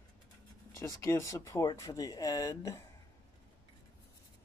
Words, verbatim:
Just give support for the Ed.